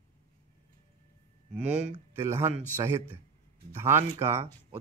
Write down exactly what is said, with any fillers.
मूंग तिलहन सहित धान का